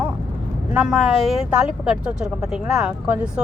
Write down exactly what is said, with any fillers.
நம்ம தாளிப்புக்கு எடுத்து வச்சுருக்கோம் பார்த்தீங்களா, கொஞ்சம் சோ